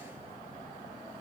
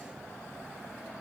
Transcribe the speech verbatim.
(no speech)